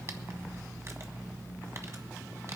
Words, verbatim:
(no speech)